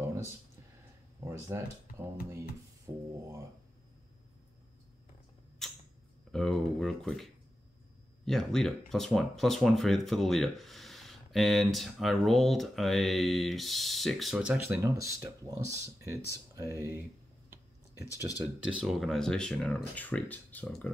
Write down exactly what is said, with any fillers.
bonus, or is that only for... Oh, real quick. Yeah, leader, plus one. Plus one for, for the leader. And I rolled a six, so it's actually not a step loss. It's a, it's just a disorganization and a retreat. So I've got